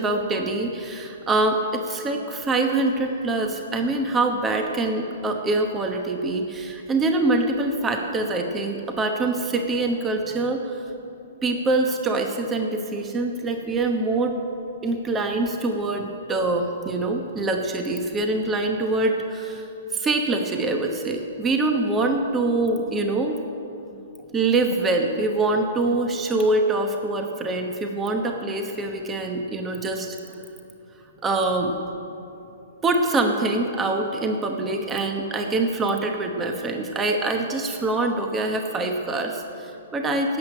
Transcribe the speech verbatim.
about Delhi. Uh, it's like five hundred plus. I mean, how bad can uh, air quality be? And there are multiple factors, I think, apart from city and culture, people's choices and decisions. Like, we are more inclined toward, uh, you know, luxuries. We are inclined toward fake luxury, I would say. We don't want to, you know, live well. We want to show it off to our friends. We want a place where we can, you know, just um, put something out in public and I can flaunt it with my friends. I, I'll just flaunt, okay, I have five cars. But I